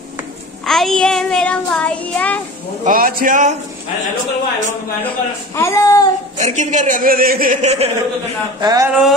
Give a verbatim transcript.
ये मेरा भाई है। अच्छा हेलो करवा हेलो हेलो कर हेलो कर किस कर रहे हो देख हेलो।